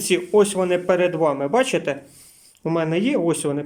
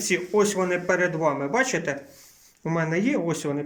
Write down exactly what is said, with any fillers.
Ці ось вони перед вами, бачите? У мене є, ось вони